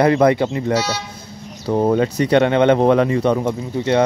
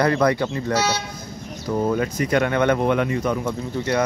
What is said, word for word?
है भी बाइक अपनी ब्लैक है। तो लेट्स सी क्या रहने वाला है, वो वाला नहीं उतारूंगा अभी मैं, क्योंकि यार